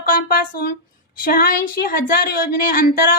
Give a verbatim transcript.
लोकांपासून शहाऐंशी हजार योजने अंतरा